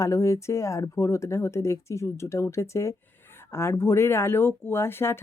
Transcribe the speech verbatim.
ভালো হয়েছে। আর ভোর হতে না হতে দেখছি সূর্যটা উঠেছে। আর ভোরের আলো, কুয়াশা,